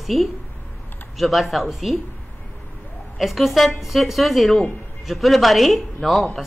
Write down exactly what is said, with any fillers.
Ici, je barre ça aussi. Est-ce que cette, ce, ce zéro, je peux le barrer? Non, parce